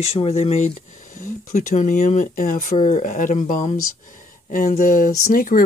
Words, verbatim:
where they made plutonium uh, for atom bombs, and the Snake River